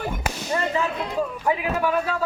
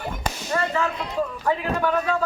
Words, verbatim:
যার বাইরে গেছে মারা যাও।